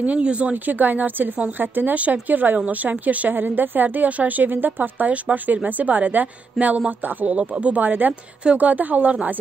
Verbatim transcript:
yüz on iki qaynar telefon xəttinə Şəmkir rayonu Şəmkir şəhərində fərdi yaşayış evində partlayış baş verməsi barədə məlumat daxil olub. Bu barədə Fövqəladə Hallar Nazirliyi